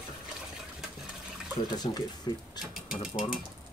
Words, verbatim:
so it doesn't get fit on the bottom.